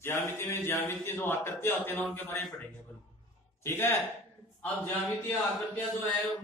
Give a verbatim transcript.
ज्यामिति में ज्यामिति जो आकृतियां होती है ना उनके बारे में पढ़ेंगे बिल्कुल। ठीक है, अब ज्यामितीय आकृतियां जो है